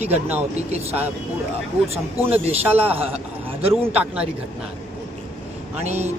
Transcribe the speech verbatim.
ही घटना होती की संपूर्ण देशाला हादरवून टाकणारी घटना होती आणि